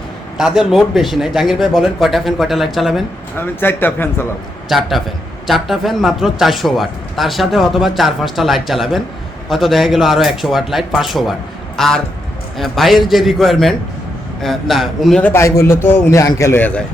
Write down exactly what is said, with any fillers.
তাদের লোড বেশি নাই। জাহাঙ্গীর ভাই বলেন কয়টা ফ্যান কয়টা লাইট চালাবেন? আমি চারটা ফ্যান চালাবো। চারটা ফ্যান চারটা ফ্যান মাত্র চারশো ওয়াট, তার সাথে অথবা চার পাঁচটা লাইট চালাবেন, হয়তো দেখা গেল আরও একশো ওয়াট লাইট, পাঁচশো ওয়াট। আর ভাইয়ের যে রিকোয়ারমেন্ট, না উনারা ভাই বললে তো উনি আঙ্কেল হয়ে যায়।